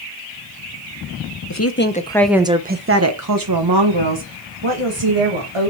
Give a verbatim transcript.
If you think the Kragans are pathetic cultural mongrels, what you'll see there will